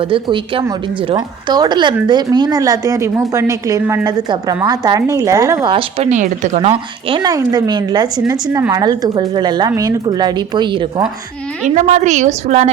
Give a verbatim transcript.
அது குயிக்காக முடிஞ்சிடும். தோடுலேருந்து மீன் எல்லாத்தையும் ரிமூவ் பண்ணி க்ளீன் பண்ணதுக்கு அப்புறமா தண்ணியில் நல்லா வாஷ் பண்ணி எடுத்துக்கணும். ஏன்னா இந்த மீனில் சின்ன சின்ன மணல் துகள்கள் எல்லாம் மீனுக்குள்ளாடி போய் இருக்கும். இந்த மாதிரி யூஸ்ஃபுல்லான